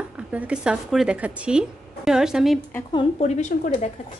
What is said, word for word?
আপনাদেরকে সার্ভ করে দেখাচ্ছি। ভিউয়ার্স, আমি এখন পরিবেশন করে দেখাচ্ছি।